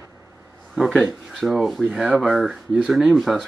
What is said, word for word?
Okay, so we have our username and password.